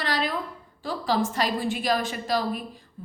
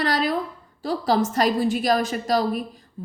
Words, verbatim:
बना रहे हो तो कम स्थायी पूंजी की आवश्यकता होगी।